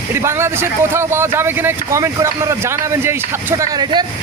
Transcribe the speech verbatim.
এটি বাংলাদেশের কোথাও পাওয়া যাবে কিনা একটু কমেন্ট করে আপনারা জানাবেন যে এই সাতশো টাকা রেটের